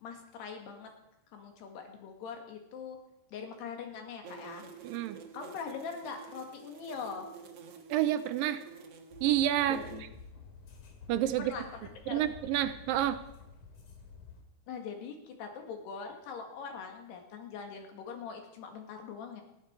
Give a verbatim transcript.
must try banget kamu coba di Bogor itu dari makanan ringannya ya Kak ya. Hmm. Kamu pernah dengar nggak roti unyil? Oh iya pernah. Iya. Bagus bagus. Pernah pernah. pernah. Oh, oh. Nah jadi kita tuh Bogor, kalau orang datang jalan-jalan ke Bogor mau itu cuma bentar doang ya,